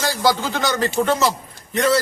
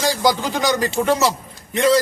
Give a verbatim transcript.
బతుకుతున్నారు మీ కుటుంబం. ఇరవై